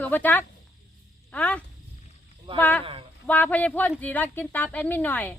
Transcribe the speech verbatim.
คือประจักษ์อะว่าว่าพยาพลจีรักกินตับแอดมินหน่อย